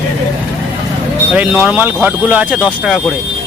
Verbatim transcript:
আর এই নর্মাল ঘটগুলো আছে দশ টাকা করে।